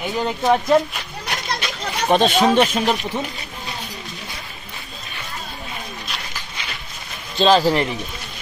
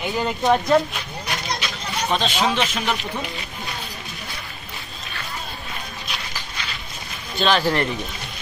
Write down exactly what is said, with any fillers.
এই যে দেখতে পাচ্ছেন কত সুন্দর সুন্দর পুতুল। চলে আসেন এদিকে।